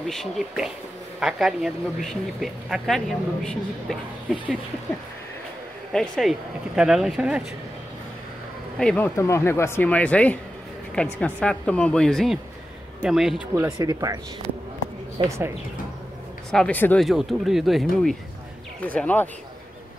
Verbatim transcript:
Bichinho de pé. A carinha do meu bichinho de pé. A carinha do meu bichinho de pé. É isso aí. Aqui tá na lanchonete. Aí vamos tomar um negocinho mais aí. Ficar descansado, tomar um banhozinho. E amanhã a gente pula a cedo de parte. É isso aí. Salve esse dois de outubro de dois mil e dezenove.